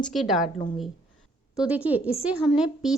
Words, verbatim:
की डांट लूँगी। तो देखिए इसे हमने पीछे